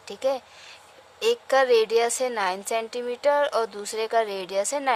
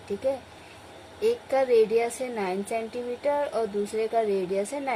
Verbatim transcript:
ठीक है। एक का रेडियस है नाइन सेंटीमीटर और दूसरे का रेडियस है